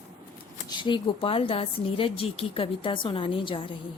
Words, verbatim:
श्री गोपाल दास नीरज जी की कविता सुनाने जा रहे हैं।